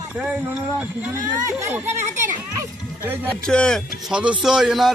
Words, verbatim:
সদস্য এনার